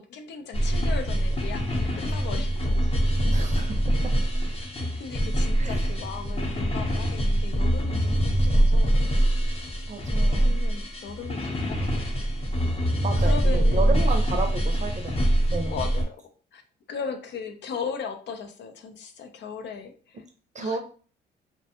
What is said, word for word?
캠핑장 칠 개월 전에 예약 끝나버리고 근데 이게 진짜 그 마음을 공감을 하는 게 여름이 너무 힘들어서 어, 저는 여름이 맞아요. 그러면, 여름만 바라보고 살게 되는 거 같아요. 그러면 그 겨울에 어떠셨어요? 전 진짜 겨울에 겨